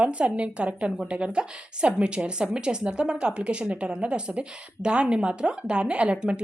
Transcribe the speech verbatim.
Once అన్నీ correct అనుకుంటే కనుక సబ్మిట్ చేయాలి. సబ్మిట్ చేసిన తర్వాత మనకు అప్లికేషన్ లెటర్ అన్నది వస్తుంది. దాన్ని మాత్రం దాన్ని అలాట్మెంట్